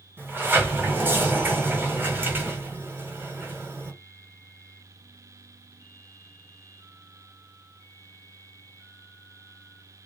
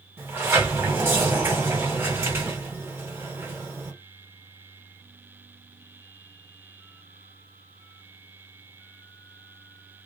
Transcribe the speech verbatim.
(no speech)